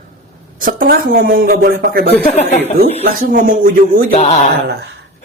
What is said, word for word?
Setelah ngomong nggak boleh pakai baju seperti itu, langsung ngomong ujung-ujung. Nah.